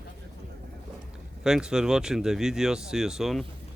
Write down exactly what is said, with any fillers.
Thanks for watching the video. See you soon.